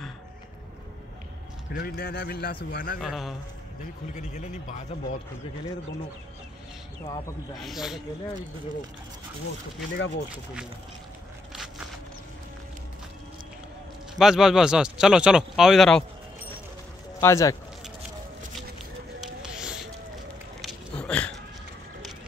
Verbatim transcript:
फिर अभी नया नया मिलना शुरू हुआ ना, जब खुल के नहीं खेले, नहीं बाहर से बहुत खुल के खेले तो दोनों। तो आप अभी बहन का खेले एक दूसरे को, वो उसको खेलेगा वो उसको खेलेगा। बस बस बस बस चलो चलो आओ इधर आओ, आ जाए।